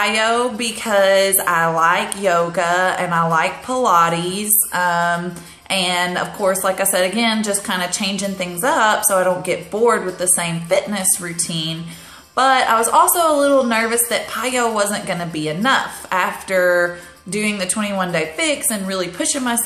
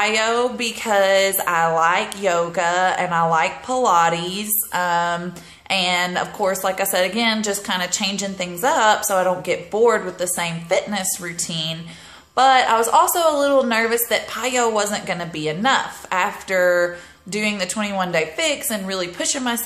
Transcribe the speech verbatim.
bio because I like yoga and I like Pilates. Um, and of course, like I said, again, just kind of changing things up so I don't get bored with the same fitness routine. But I was also a little nervous that P Y O wasn't going to be enough after doing the twenty-one day fix and really pushing myself